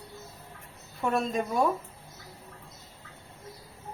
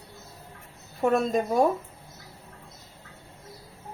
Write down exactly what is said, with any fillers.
ফোড়ন দেব,